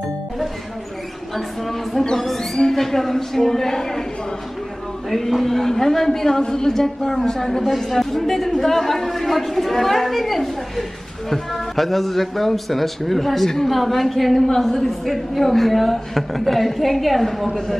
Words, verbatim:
Aslanımızın kokusunu takalım şimdi. Ay, hemen beni hazırlayacaklarmış arkadaşlar. Durun dedim, daha vaktim vakitim var dedim. Hadi hazırlayacaklar mısın aşkım, yürü. Aşkım daha ben kendimi hazır hissetmiyorum ya. Bir de erken geldim o kadar.